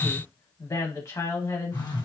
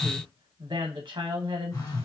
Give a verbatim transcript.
to than the child having